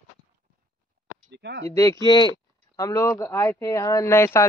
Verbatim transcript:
ये देखिए हम लोग आए थे यहाँ नए साल